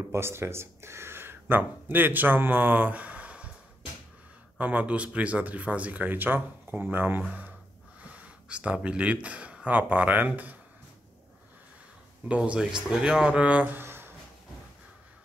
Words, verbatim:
îl păstrez. Da, deci am, am adus priza trifazică aici, cum mi-am stabilit, aparent. Doză exterioară,